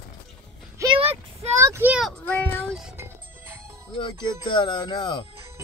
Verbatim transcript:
He looks so cute, Reynolds. Look at that, I know.